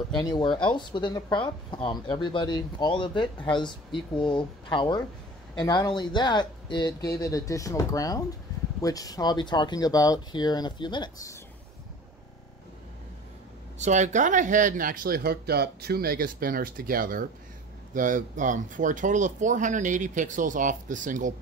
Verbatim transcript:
Anywhere else within the prop, um, everybody, all of it has equal power. And not only that, it gave it additional ground, which I'll be talking about here in a few minutes. So I've gone ahead and actually hooked up two Mega Spinners together, the um, for a total of four hundred eighty pixels off the single